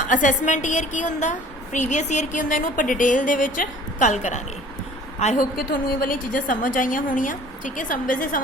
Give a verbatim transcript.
Assessment year ਕੀ ਹੁੰਦਾ, previous year ਕੀ ਹੁੰਦਾ, ਇਹਨੂੰ ਆਪਾਂ ਡਿਟੇਲ ਦੇ ਵਿੱਚ ਗੱਲ ਕਰਾਂਗੇ। आई होप कि थोनू ये वाली चीज़ां समझ आईयां होणियां। ठीक है, सब वैसे